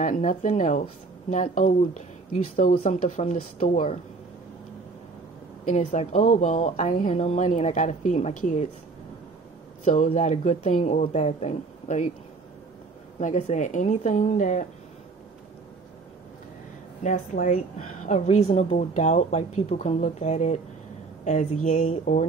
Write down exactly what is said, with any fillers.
Not nothing else. Not, oh, you stole something from the store. And it's like, oh, well, I ain't had no money and I gotta feed my kids. So is that a good thing or a bad thing? Like, like I said, anything that that's like a reasonable doubt, like people can look at it as yay or